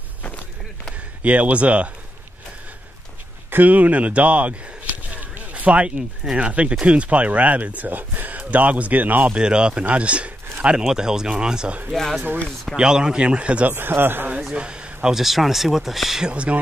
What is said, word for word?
Yeah, it was a coon and a dog fighting, and I think the coon's probably rabid, so dog was getting all bit up, and I just I didn't know what the hell was going on. So yeah, that's what we just y'all are on camera. Heads up. Uh, I was just trying to see what the shit was going on.